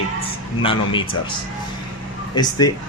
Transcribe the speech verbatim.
nanometers. Este